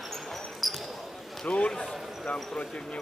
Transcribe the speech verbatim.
Шульц, там против него.